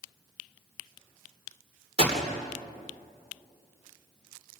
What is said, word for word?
(no speech)